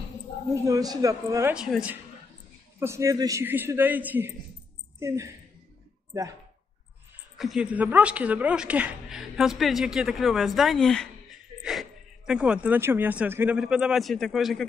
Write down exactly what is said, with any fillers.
Нужно вот сюда поворачивать, последующих и сюда идти. И... Да. Какие-то заброшки, заброшки. Там спереди какие-то клевые здания. Так вот, на чем я осталась? Когда преподаватель такой же, как